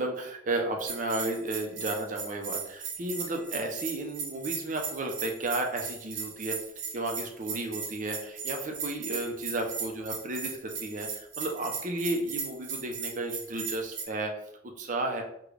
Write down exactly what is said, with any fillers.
मतलब अ, आपसे मैं आगे अ, जानना चाहूँगा ये बात कि मतलब ऐसी इन मूवीज़ में आपको क्या लगता है, क्या ऐसी चीज़ होती है कि वहाँ की स्टोरी होती है या फिर कोई अ, चीज़ आपको जो है प्रेरित करती है? मतलब आपके लिए ये मूवी को देखने का एक दिलचस्प है, उत्साह है,